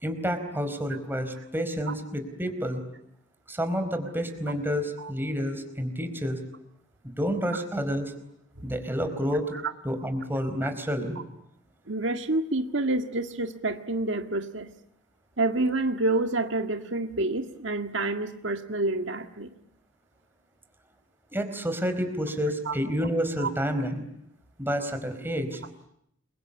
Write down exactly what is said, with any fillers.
Impact also requires patience with people. Some of the best mentors, leaders, and teachers don't rush others, they allow growth to unfold naturally. Rushing people is disrespecting their process. Everyone grows at a different pace, and time is personal in that way. Yet society pushes a universal timeline by a certain age.